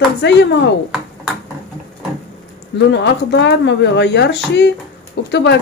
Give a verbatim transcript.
هيفضل زي ما هو، لونه اخضر ما بيغيرش، وبتبقى